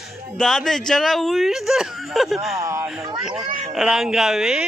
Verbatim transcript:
दादे चला उड़ता रंगावे।